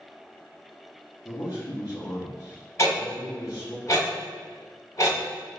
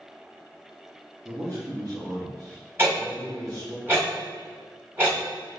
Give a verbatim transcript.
For most foods, oils are only a small